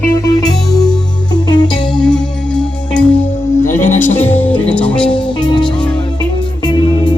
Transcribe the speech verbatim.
গাইবেন একসাথে, ঠিক আছে আমার সাথে।